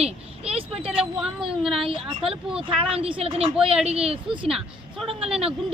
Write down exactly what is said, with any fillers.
వేసి పెట్టేలా అమ్మ ఇంకా కలుపు తాళం తీసేలకు నేను పోయి అడిగి చూసిన చూడంగానే నా గుండె